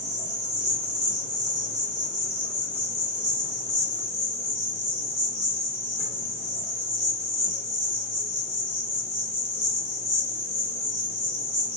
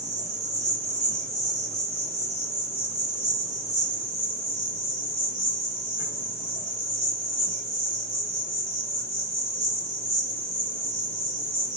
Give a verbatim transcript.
(no speech)